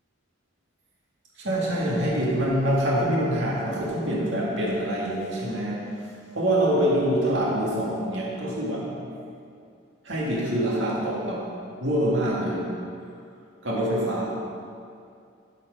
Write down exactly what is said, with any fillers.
ใช่ๆอย่างไฮบริดมันบางครั้งก็มีปัญหาก็คือต้องเปลี่ยนแบบเปลี่ยนอะไรใช่ไหมเพราะว่าเราไปดูตลาดมือสองเนี่ยก็คือแบบไฮบริดคือราคาตกแบบเวอร์มากเลยกับรถไฟฟ้า